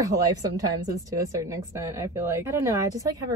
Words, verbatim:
life sometimes is to a certain extent. I feel like, I don't know, I just like have a